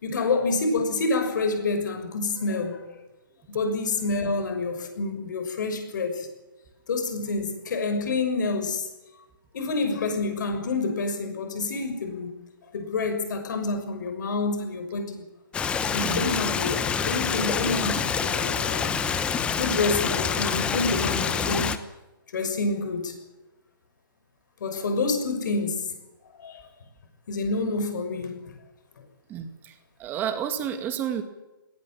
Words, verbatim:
You can walk, you see, but you see that fresh breath and good smell, body smell and your f- your fresh breath. Those two things, Ca- and clean nails. Even if the person you can groom the person, but you see the the breath that comes out from your mouth and your body, and you don't have you don't have good dressing. Dressing good. But for those two things, is a no no for me. Uh, also, also